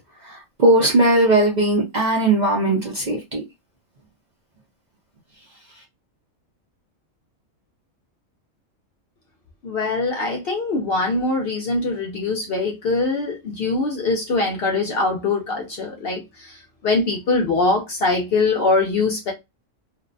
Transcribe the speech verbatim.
personal well being, and environmental safety. Well, I think one more reason to reduce vehicle use is to encourage outdoor culture. Like when people walk, cycle, or use